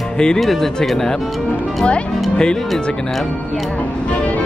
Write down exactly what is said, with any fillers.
Haley didn't take a nap. What? Haley didn't take a nap. Yeah.